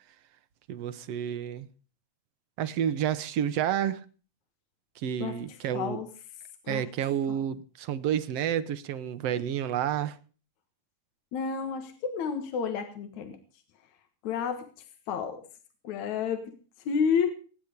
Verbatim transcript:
que você acho que já assistiu já, que, Gravity que é o Falls. é, que é Gravity Falls. o são dois netos, tem um velhinho lá. Não, acho que não. Deixa eu olhar aqui na internet. Gravity Falls. Gravity